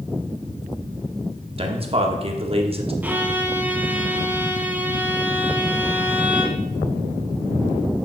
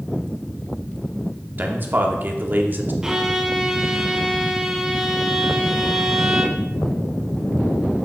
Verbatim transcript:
Diamond's Father gave the ladies a...